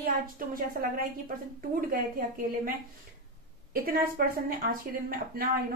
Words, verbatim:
आज तो मुझे ऐसा लग रहा है कि पर्सन टूट गए थे अकेले में, इतना इस पर्सन ने आज के दिन में अपना यू नो